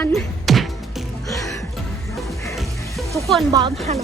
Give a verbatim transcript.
ทุกคนบอมพา